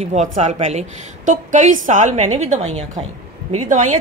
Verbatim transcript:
बहुत साल पहले, तो कई साल मैंने भी दवाइयाँ खाई। मेरी दवाइयाँ